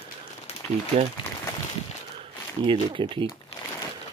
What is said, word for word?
ठीक है, ये देखें ठीक